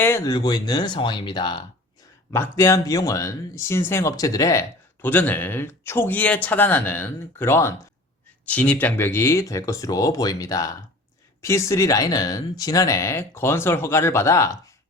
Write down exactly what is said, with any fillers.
늘고 있는 상황입니다. 막대한 비용은 신생업체들의 도전을 초기에 차단하는 그런 진입장벽이 될 것으로 보입니다. 피 쓰리 라인은 지난해 건설 허가를 받아